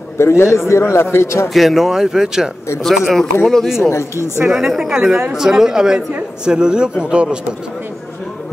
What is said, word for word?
Pero ya les dieron la fecha. Que no hay fecha. Entonces, o sea, ¿cómo lo digo? Pero en este calendario. Mira, se lo, a ver, se lo digo con todo respeto.